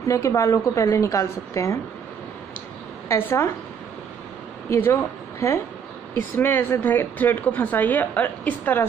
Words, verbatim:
घुटने के बालों को पहले निकाल सकते हैं। ऐसा ये जो है इसमें ऐसे थ्रेड को फंसाइए और इस तरह